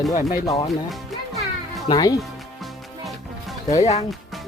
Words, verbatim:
ด้วยไม่ร้อนนะไหนเจอยัง